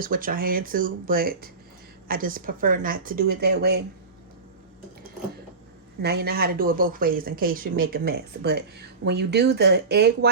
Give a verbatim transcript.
with your hand too, but I just prefer not to do it that way. Now you know how to do it both ways in case you make a mess. But when you do the egg white